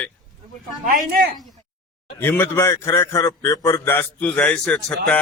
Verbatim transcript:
હિંમતભાઈ ખરેખર પેપર દાસતું જાય છે છતાં